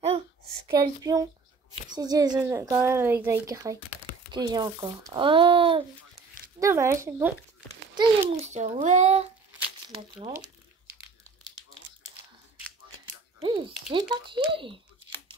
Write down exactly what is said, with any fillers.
Un Scalpion. C'est des zones quand même avec des grailles que j'ai encore. Oh, dommage. Bon, deuxième booster ouvert. Maintenant. Oui, c'est parti.